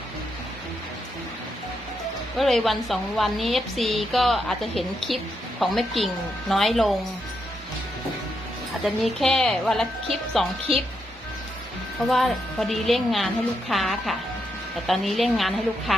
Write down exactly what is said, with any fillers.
ก็เลยวันสองวันนี้ เอฟ ซี ก็อาจจะเห็นคลิปของแม่กิ่งน้อยลงอาจจะมีแค่วันละคลิปสองคลิปเพราะว่าพอดีเร่งงานให้ลูกค้าค่ะแต่ตอนนี้เร่งงานให้ลูกค้า